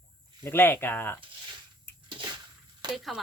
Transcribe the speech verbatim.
แรกๆก็เคยเข้ามา